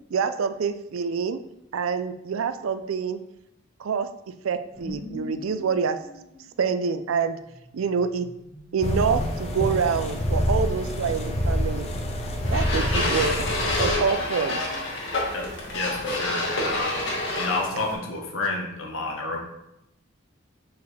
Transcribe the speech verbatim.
you have something filling, and you have something cost effective. You reduce what you are spending, and you know it enough to go around for all those trying in the family. That's a good one for all friends. Yeah, yeah. You know, I was talking to a friend of mine earlier